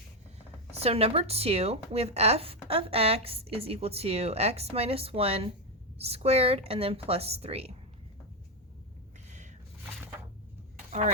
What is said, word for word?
So number two, we have f of x is equal to x minus one squared and then plus three.